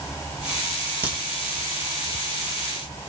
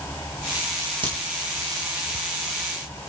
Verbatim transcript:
(no speech)